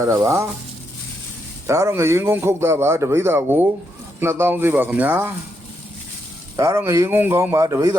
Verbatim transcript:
ဒါပါဒါတော့ငရင်ကုန်းခုတ်တာပါတပိဿာကိုနှစ်သောင်းသေးပါခင်ဗျာဒါတော့ငရင်ကုန်းကောင်းပါတပိဿာ